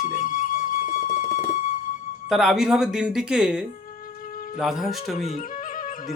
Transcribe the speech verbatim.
ছিলেন। তার আবির্ভাবের দিনটিকে রাধাষ্টমী